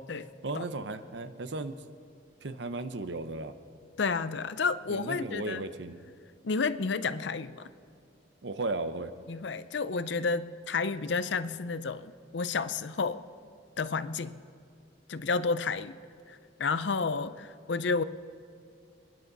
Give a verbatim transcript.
对，然后那种还还还算偏还蛮主流的啦。对啊，对啊，就我对，那个会觉得我也会听，你会你会讲台语吗？我会啊，我会。你会，就我觉得台语比较像是那种我小时候的环境，就比较多台语。然后我觉得我